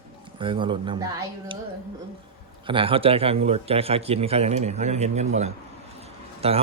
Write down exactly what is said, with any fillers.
เออเงินหล่นนำได้อยู่เลยขนาดเข้าใจค่าเงินหล่นใจค่ากินค่าอย่างนี้เนี่ยเขายังเห็นเงินหมดอ่ะ